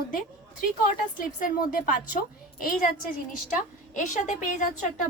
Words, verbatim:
মধ্যে three quarter sleeves এর মধ্যে পাচ্ছ। এই যাচ্ছে জিনিসটা, এর সাথে পেয়ে যাচ্ছ একটা